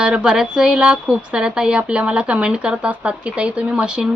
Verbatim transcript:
तर बऱ्याच वेळेला खूप साऱ्या ताई आपल्या मला कमेंट करत असतात की ताई तुम्ही मशीन